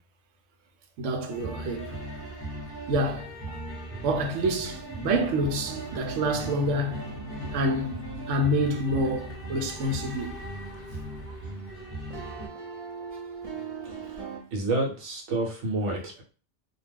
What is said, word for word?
That will help. Yeah, or at least buy clothes that last longer and are made more responsibly. Is that stuff more expensive?